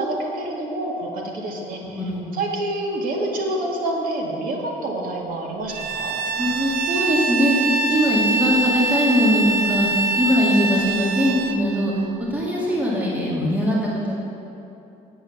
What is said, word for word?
かけるのも効果的ですね。なるほど。最近ゲーム中の雑談で盛り上がった話題はありましたか？ああ、そうですね。今一番食べたいものとか、今いる場所の天気など、答えやすい話題で盛り上がったこと